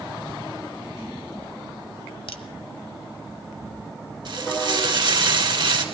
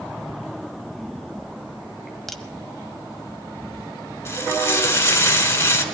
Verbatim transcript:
(no speech)